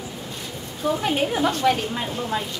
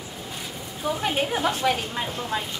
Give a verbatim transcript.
Kau main lagi, bang, balik balik.